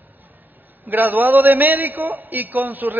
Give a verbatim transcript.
graduado de médico y con su